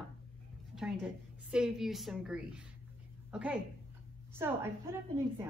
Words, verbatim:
I'm trying to save you some grief. Okay, so I've put up an example.